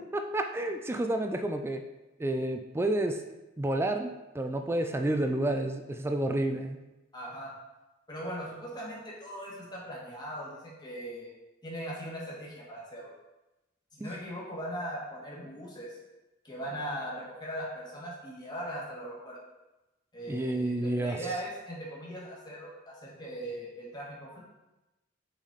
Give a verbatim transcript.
Sí, justamente es como que eh, puedes volar, pero no puedes salir del lugar. Es, es algo horrible. Ajá. Pero bueno, supuestamente todo eso está planeado, dicen que tienen así una estrategia para hacerlo. Si no me equivoco, van a poner buses que van a recoger a las personas y llevarlas hasta el aeropuerto. Eh, Y la, la idea Dios. es, entre comillas, hacer, hacer que el tráfico fluya.